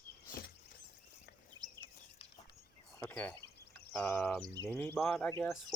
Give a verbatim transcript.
Okay, uh, mini bot, I guess.